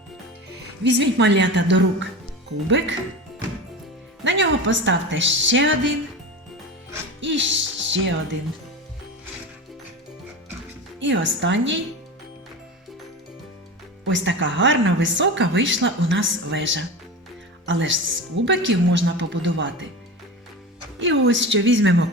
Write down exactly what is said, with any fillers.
Візьміть, малята, до рук кубик, на нього поставте ще один і ще один. І останній. Ось така гарна, висока вийшла у нас вежа. Але ж з кубиків можна побудувати. І ось що, візьмемо